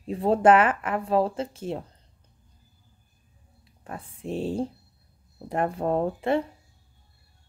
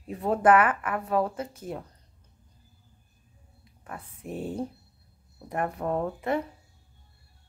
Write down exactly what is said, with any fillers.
E vou dar a volta aqui, ó. Passei, vou dar a volta.